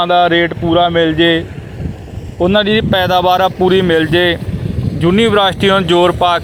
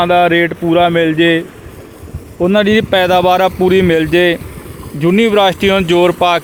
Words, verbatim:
ਦਾ rate ਪੂਰਾ ਮਿਲ ਜੇ, ਉਹਨਾਂ ਦੀ ਪੈਦਾਵਾਰ ਪੂਰੀ ਮਿਲ ਜੇ, ਯੂਨੀਵਰਸਿਟੀ ਨੂੰ ਜ਼ੋਰ ਪਾ